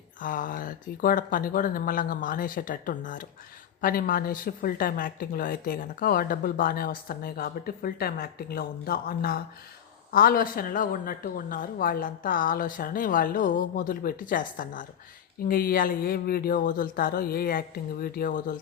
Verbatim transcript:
అది కూడా పని కూడా నిమ్మలంగా మానేసేటట్టున్నారు. పని మానేసి ఫుల్ టైం యాక్టింగ్లో అయితే కనుక డబ్బులు బాగానే వస్తున్నాయి కాబట్టి ఫుల్ టైం యాక్టింగ్లో ఉందాం అన్న ఆలోచనలో ఉన్నట్టు ఉన్నారు. వాళ్ళంతా ఆలోచనని వాళ్ళు మొదలుపెట్టి చేస్తున్నారు. ఇంకా ఇవాళ ఏ వీడియో వదులుతారో, ఏ యాక్టింగ్ వీడియో వదులుతారో